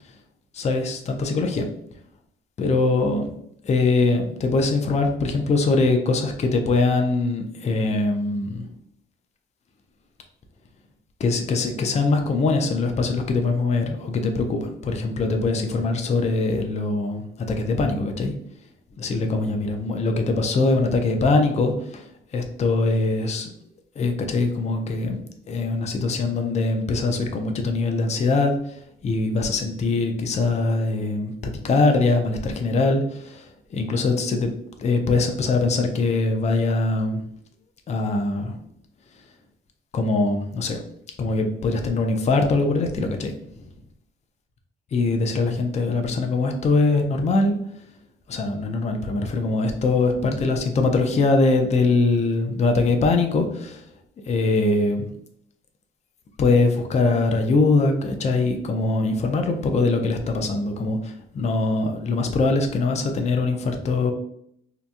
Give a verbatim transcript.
sabes tanta psicología, pero eh, te puedes informar, por ejemplo, sobre cosas que te puedan... Eh, que, que, que sean más comunes en los espacios en los que te puedes mover o que te preocupan. Por ejemplo, te puedes informar sobre los ataques de pánico, ¿cachai? Decirle como, ya, mira, lo que te pasó es un ataque de pánico, esto es, eh, ¿cachai? Como que es una situación donde empiezas a subir con mucho tu nivel de ansiedad y vas a sentir quizás eh, taticardia, malestar general, e incluso se te, eh, puedes empezar a pensar que vaya a, como, no sé, como que podrías tener un infarto o algo por el estilo, ¿cachai? Y decirle a la gente, a la persona como esto es normal, o sea, no, no es normal, pero me refiero como esto es parte de la sintomatología de, del, de un ataque de pánico, eh, puedes buscar ayuda, ¿cachai? Como informarlo un poco de lo que le está pasando, como no, lo más probable es que no vas a tener un infarto